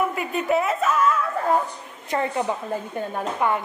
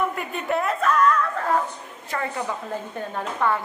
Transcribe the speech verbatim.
fifty pesos! Char ka bakla, hindi ka nanalo.